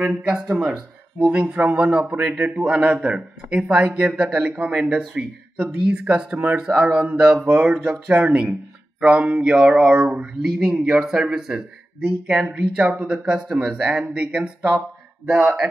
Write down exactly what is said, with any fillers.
different customers moving from one operator to another. If I give the telecom industry, so these customers are on the verge of churning from your or leaving your services. They can reach out to the customers and they can stop the